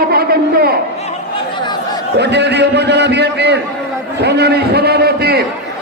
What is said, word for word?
উপজেলা বিএনপির সংগ্রামী সভাপতি